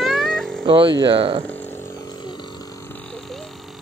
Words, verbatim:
Oh iya.